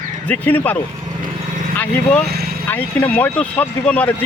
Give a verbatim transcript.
যিখিনি পাৰোঁ আহিব, আহি কিনে মইতো চব দিব নোৱাৰে।